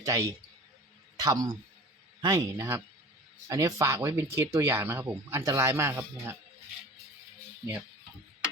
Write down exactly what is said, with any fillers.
ใจทำให้นะครับอันนี้ฝากไว้เป็นเคสตัวอย่างนะครับผมอันตรายมากครับนะครับเนี่ย